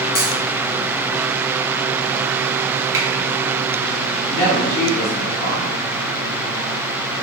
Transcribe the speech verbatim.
Yeah, the G was